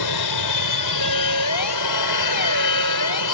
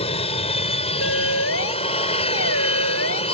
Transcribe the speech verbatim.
(no speech)